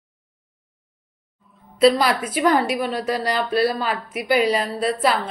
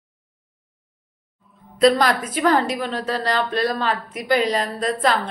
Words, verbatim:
तर मातीची भांडी बनवताना आपल्याला माती पहिल्यांदा चांगली